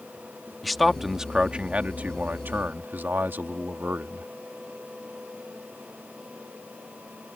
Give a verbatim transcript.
He stopped in this crouching attitude when I turned, his eyes a little averted.